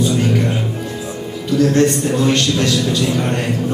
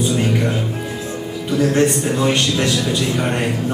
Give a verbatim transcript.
Mulțumim că Tu ne vezi pe noi și vezi pe cei care